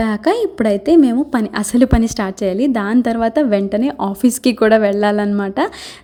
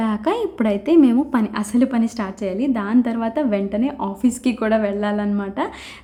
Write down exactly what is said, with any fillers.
ఇప్పుడైతే మేము పని అసలు పని స్టార్ట్ చేయాలి. దాని తర్వాత వెంటనే ఆఫీస్కి కూడా వెళ్ళాలన్నమాట.